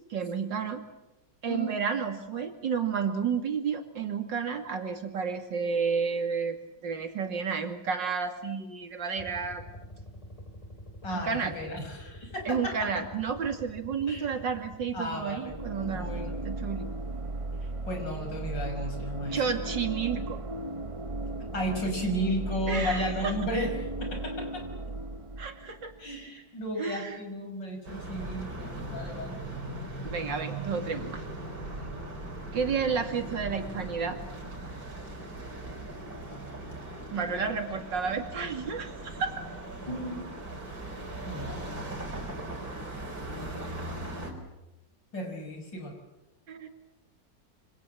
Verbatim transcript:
que es mexicano, en verano fue y nos mandó un vídeo en un canal, a ver, eso parece de, de Venecia, no tiene nada, es un canal así de madera, ah, un canal, es un canal, no, pero se ve bonito el atardecer y todo ah, ahí, vale. Cuando mandó la bonita, Xochimilco. Pues no, no tengo ni idea de cómo se llama. Xochimilco. Ay, Xochimilco, vaya nombre. No voy a decir nombre, Xochimilco. Venga, ven, dos o tres más. ¿Qué día es la fiesta de la Hispanidad? Manuela reportada de España. Perdidísima.